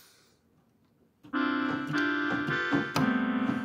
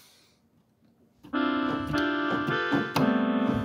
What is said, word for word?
(no speech)